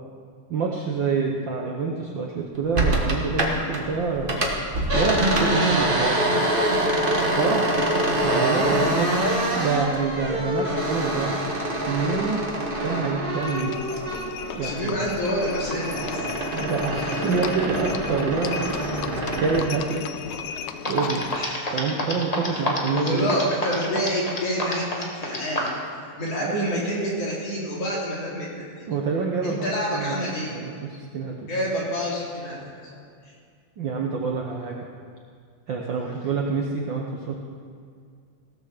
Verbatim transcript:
الماتش زي بتاع يوفنتوس واتلتيكو ده لما عملوا ايه الماتش ده ولا كان كده خلاص يعني ده ده نفس الجول ده منين كان هيتكمل يعني ده اكتر ناس كانت هاتريك فاهم كانت بتفوز مع من قبل ما يتم التلاتين وبعد ما تم التلاتين هو تقريبا جايب انت لعبك عمل ايه؟ جايب أربعة وستين هاتريك يا عم طب اقول لك على حاجه فلو كنت بقول لك ميسي كمان في الشوط